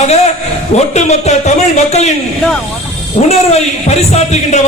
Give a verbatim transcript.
ஒட்டுமொத்த தமிழ் மக்களின் உணர்வை பரிசாற்றுகின்ற